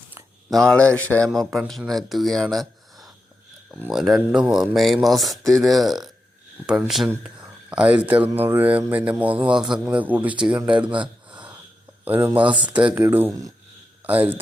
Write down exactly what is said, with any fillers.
നാളെ ക്ഷേമ പെൻഷൻ എത്തുകയാണ്. രണ്ട് മെയ് മാസത്തിൽ പെൻഷൻ ആയിരത്തി അറുന്നൂറ് രൂപയും പിന്നെ മൂന്ന് മാസങ്ങളിൽ കുടിശ്ശിക ഉണ്ടായിരുന്ന ഒരു മാസത്തെ ഗഡുവും ആയിരത്തി